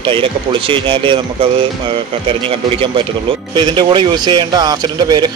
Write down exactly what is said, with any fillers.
ടയറൊക്കെ പൊളിച്ചു കഴിഞ്ഞാൽ നമുക്കത് തിരഞ്ഞ് കണ്ടുപിടിക്കാൻ പറ്റത്തുള്ളൂ. അപ്പോൾ ഇതിൻ്റെ കൂടെ യൂസ് ചെയ്യേണ്ട ആസിഡിൻ്റെ പേര്